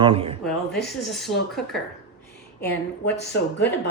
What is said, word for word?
on here? Well, this is a slow cooker. And what's so good about